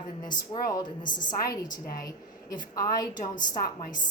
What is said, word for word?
in this world, in this society today, if I don't stop myself